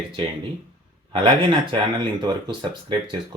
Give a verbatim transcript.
చేయండి. అలాగే నా ఛానల్ ఇంతవరకు సబ్స్క్రైబ్ చేసుకో